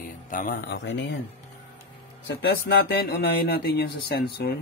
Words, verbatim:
Ayan, tama, okay na yan. Sa test natin, unahin natin yung sa sensor.